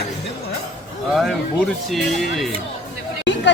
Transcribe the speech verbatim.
아유 모르지.